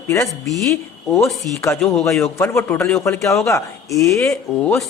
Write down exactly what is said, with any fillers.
plus B O सी का जो होगा योगफल वो टोटल योगफल क्या होगा, ए ओ